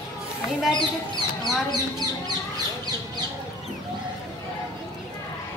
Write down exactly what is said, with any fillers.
वहीं बैठ के हमारे बीच में